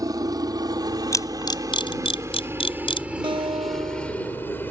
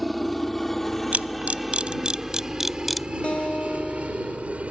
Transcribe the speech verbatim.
(no speech)